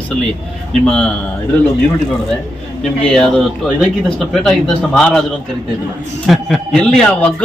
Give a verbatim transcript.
ನಿಮ್ಮ ಇದರಲ್ಲಿ ಒಂದು ಯೂನಿಟಿ ನೋಡಿದ್ರೆ ನಿಮ್ಗೆ ಅದು ಇದಕ್ಕಿಂತ ಪೇಟ ಆಗಿದ್ದಷ್ಟು ಮಹಾರಾಜರು ಅಂತ ಕರಿತಾ ಇದ್ರು. ಎಲ್ಲಿ ಆ